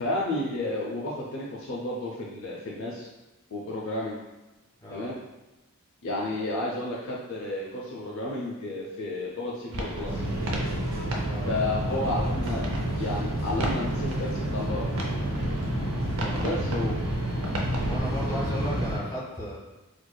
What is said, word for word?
فيعني آه، وباخد تاني كورسات برضه في ال- في الماس وبروجرامينج. اه. تمام. يعني عايز اقول لك خدت آه، كورس بروجرامينج آه، في لغه سي بلس بلس. اه. فهو علمنا، يعني علمنا السنتكس بتاع اللغه بس. وانا برضه عايز اقول لك انا خدت